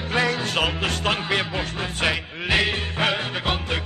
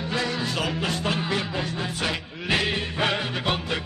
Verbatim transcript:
plein zal de stank weer borsteld zijn. Leven de